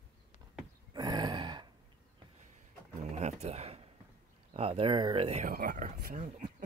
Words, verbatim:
I don't have to. Oh, there they are. I found them.